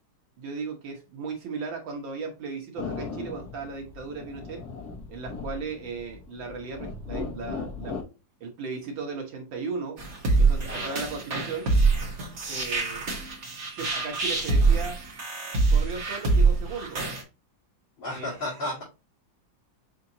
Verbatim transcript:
Yo digo que es muy similar a cuando había plebiscitos acá en Chile, cuando estaba la dictadura de Pinochet, en las cuales eh, la realidad, la, la, la, el plebiscito del ochenta y uno, que es donde se aprueba la Constitución, eh, acá en Chile se decía, corrió solo y llegó segundo. Eh,